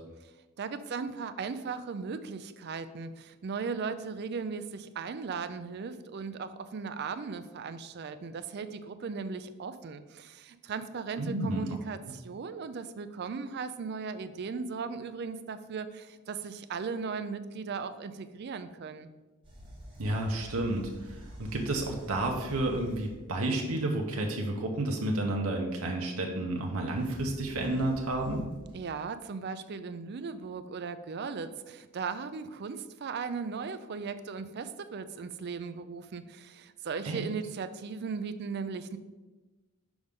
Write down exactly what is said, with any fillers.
Da gibt es ein paar einfache Möglichkeiten. Neue Leute regelmäßig einladen hilft und auch offene Abende veranstalten. Das hält die Gruppe nämlich offen. Transparente Mhm, okay. Kommunikation und das Willkommenheißen neuer Ideen sorgen übrigens dafür, dass sich alle neuen Mitglieder auch integrieren können. Ja, stimmt. Und gibt es auch dafür irgendwie Beispiele, wo kreative Gruppen das Miteinander in kleinen Städten auch mal langfristig verändert haben? Ja, zum Beispiel in Lüneburg oder Görlitz. Da haben Kunstvereine neue Projekte und Festivals ins Leben gerufen. Solche Echt? Initiativen bieten nämlich